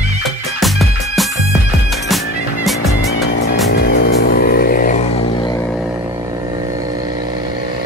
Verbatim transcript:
(no speech)